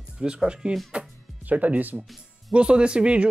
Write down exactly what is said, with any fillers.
Por isso que eu acho que acertadíssimo. Gostou desse vídeo?